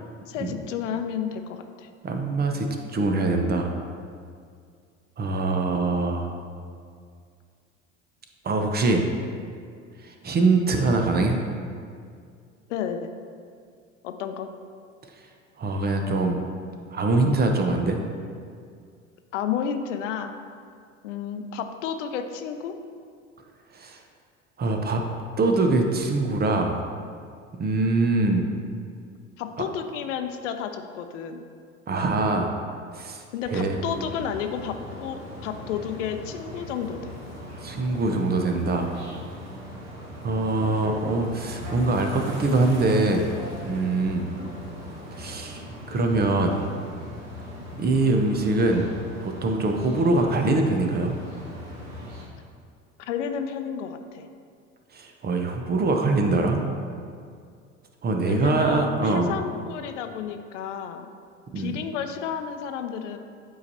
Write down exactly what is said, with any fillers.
세 집중하면 될 것 같아. 한 맛에 집중을 해야 된다. 아, 아 혹시 힌트 하나 가능해? 네네네. 어떤 거? 어, 그냥 좀 아무 힌트나 좀 안 돼? 아무 힌트나, 음, 밥도둑의 친구? 아, 밥도둑의 친구라. 음, 밥, 밥도둑이면 진짜 다 줬거든. 아하, 근데 배, 밥도둑은 아니고 밥도, 밥도둑의 친구 정도 돼. 친구 정도 된다. 어, 어, 뭔가 알 것 같기도 한데, 음, 그러면 이 음식은 보통 좀 호불호가 갈리는 편인가요? 갈리는 편인 것 같아. 어, 이 호불호가 갈린다라? 어, 내가, 왜냐면 어, 해산물이다 보니까 비린 걸 음, 싫어하는 사람들은